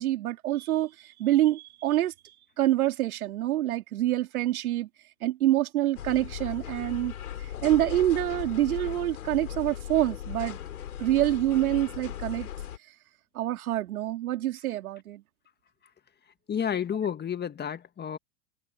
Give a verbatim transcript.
but also building honest conversation, no, like real friendship and emotional connection. And and the in the digital world connects our phones, but real humans like connects our heart, no? What do you say about it? Yeah, I do agree with that.